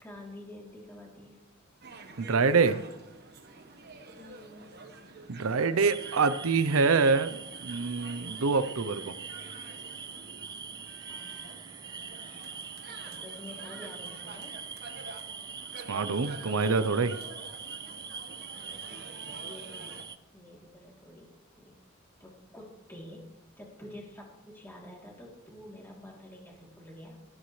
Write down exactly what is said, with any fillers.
गांधी जयंती कब आती है? ड्राई डे ड्राई डे आती है दो अक्टूबर को। स्मार्ट हूँ, तुम्हारी तरह थोड़ा ही। तो कुत्ते, जब तुझे सब कुछ याद रहता तो तू मेरा बर्थडे कैसे भूल गया?